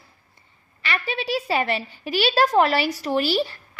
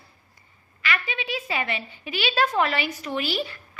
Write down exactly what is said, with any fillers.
Activity seven. Read the following story